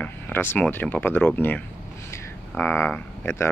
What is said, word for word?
рассмотрим поподробнее. Это